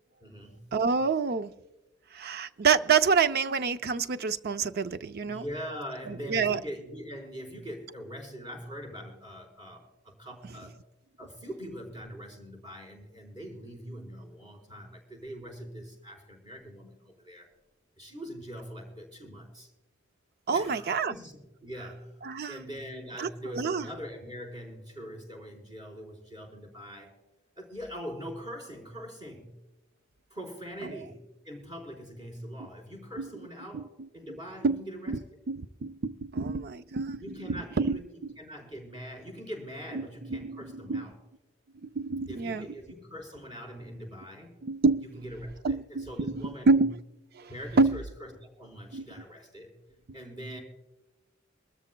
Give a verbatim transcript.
Oh, that that's what I mean when it comes with responsibility, you know? Yeah, and then if you Yeah. get and if you get arrested, and I've heard about uh, um, a couple, uh, a few people have gotten arrested in Dubai, and and they leave you in there a long time. Like they, they arrested this African American woman over there, and she was in jail for like a good two months. Oh my god. Yeah, and then uh, That's there a was lot. another American tourist that were in jail. That was jailed in Dubai. Uh, yeah. Oh no, cursing, cursing, profanity in public is against the law. If you curse someone out in Dubai, you can get arrested. Oh my god. You cannot you, you cannot get mad. You can get mad, but you can't curse them out. If you Yeah. get if you curse someone out in, in Dubai, you can get arrested. And so this woman, American tourist, cursed out someone, she got arrested. And then